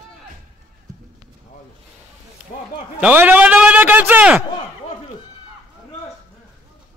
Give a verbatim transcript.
Давай, давай, давай, до конца!